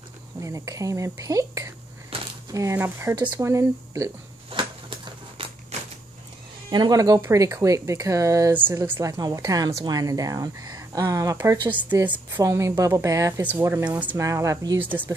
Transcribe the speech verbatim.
And then it came in pink. And I purchased one in blue. And I'm going to go pretty quick because it looks like my time is winding down. Um, I purchased this foaming bubble bath. It's Watermelon Smile. I've used this before.